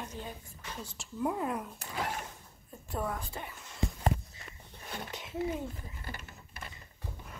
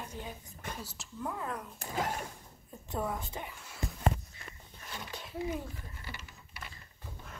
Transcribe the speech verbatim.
because tomorrow is the last day. I'm caring for him.